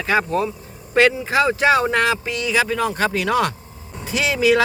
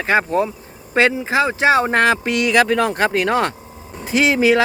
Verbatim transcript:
ครับผมเป็นข้าวเจ้านาปีครับพี่น้องครับนี่เนาะที่มี